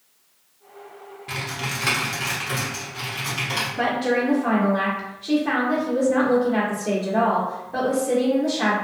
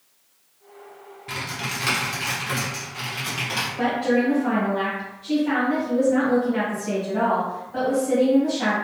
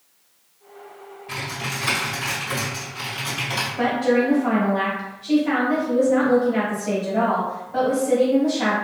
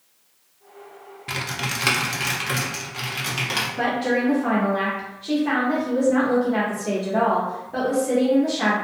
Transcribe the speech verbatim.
But during the final act, she found that he was not looking at the stage at all, but was sitting in the shadows